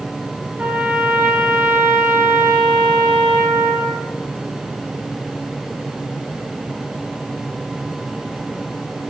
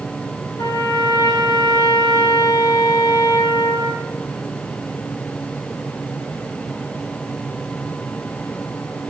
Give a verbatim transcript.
(no speech)